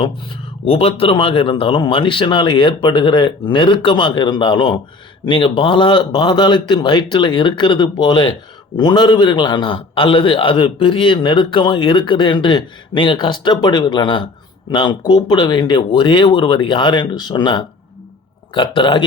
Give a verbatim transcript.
உபத்திரமாக இருந்தாலும், மனுஷனால் ஏற்படுகிற நெருக்கமாக இருந்தாலும், நீங்கள் பாலா பாதாளத்தின் வயிற்றில் இருக்கிறது போல உணர்வீர்களானா, அல்லது அது பெரிய நெருக்கமாக இருக்குது என்று நீங்கள் கஷ்டப்படுவீர்களானா, நாம் கூப்பிட வேண்டிய ஒரே ஒருவர் யார் என்று சொன்னால் கர்த்தராகிய